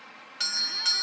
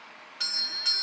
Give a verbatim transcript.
(no speech)